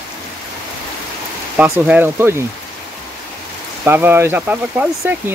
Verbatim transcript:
Passa o verão todinho. Tava, já tava quase sequinho.